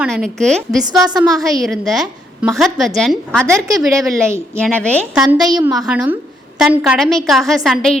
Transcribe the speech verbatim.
ராவணனுக்கு விசுவாசமாக இருந்த மகத்வஜன் அதற்கு விடவில்லை. எனவே தந்தையும் மகனும் தன் கடமைக்காக சண்டை